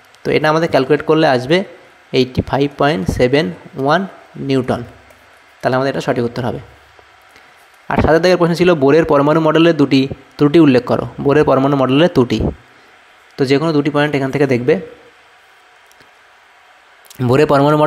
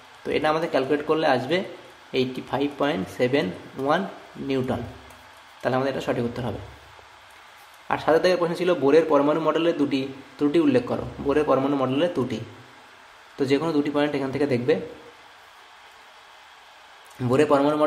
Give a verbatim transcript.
তো এটা আমাদের ক্যালকুলেট করলে আসবে eighty five point seven one Newton. তাহলে আমাদের এটা সঠিক উত্তর হবে। আর সাথে থেকে প্রশ্ন ছিল বোরের পরমাণু মডেলের দুটি ত্রুটি উল্লেখ করো। বোরের পরমাণু মডেলের ত্রুটি, তো যে কোনো দুটি পয়েন্ট এখান থেকে দেখবে। বোরের পরমাণু